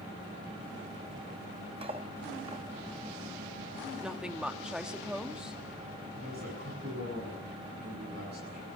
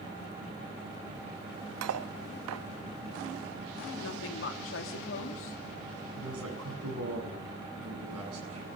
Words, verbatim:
Nothing much, I suppose.